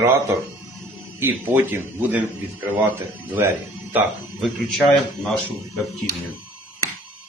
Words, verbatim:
генератор і потім будемо відкривати двері. Так, виключаємо нашу коптильню.